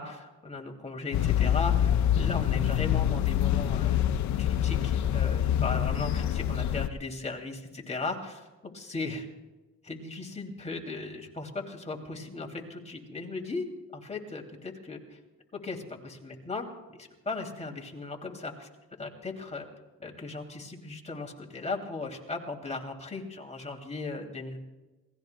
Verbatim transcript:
on a nos congés, et cetera. Là, on est vraiment dans des moments euh, critiques, euh, enfin, vraiment critiques, on a perdu des services, et cetera. Donc c'est c'est difficile que de, je pense pas que ce soit possible en fait tout de suite. Mais je me dis, en fait, euh, peut-être que, ok, c'est pas possible maintenant, mais ça peut pas rester indéfiniment comme ça. Parce qu'il faudrait peut-être euh, euh, que j'anticipe justement ce côté-là pour, euh, je sais pas, pour la rentrée, genre en janvier euh, deux mille